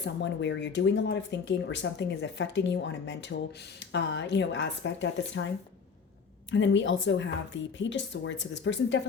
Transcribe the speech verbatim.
someone where you're doing a lot of thinking or something is affecting you on a mental, uh, you know, aspect at this time. And then we also have the Page of Swords. So this person's definitely